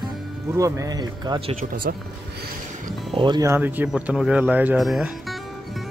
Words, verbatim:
गुरुआ में एक कांच है छोटा सा, और यहाँ देखिए बर्तन वगैरह लाए जा रहे हैं।